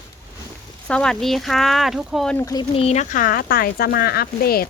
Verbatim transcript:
สวัสดีค่ะทุกคนคลิปนี้นะคะต่ายจะมาอัปเดต